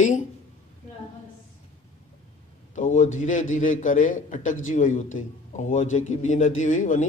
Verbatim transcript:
तो वो धीरे धीरे करे अटकजी वही हुते, और वो जेकी ॿी नदी हुई वञी